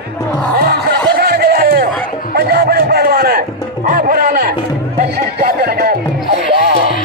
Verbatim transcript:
पंजाब पहलवान है, आप पच्चीस चाहते